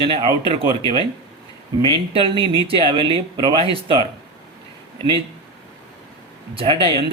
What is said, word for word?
જેને outer core કહેવાય. મેન્ટલની નીચે આવેલી પ્રવાહી સ્તર એની જાડાઈ અંદર